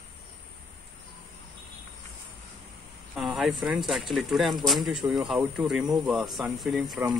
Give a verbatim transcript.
Uh, hi friends, actually today I'm going to show you how to remove uh, sun film from